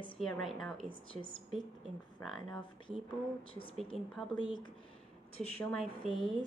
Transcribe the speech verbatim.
Fear right now is to speak in front of people, to speak in public, to show my face.